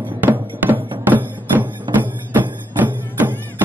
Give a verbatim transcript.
(no speech)